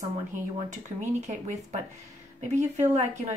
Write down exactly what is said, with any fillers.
someone here you want to communicate with, but maybe you feel like, you know,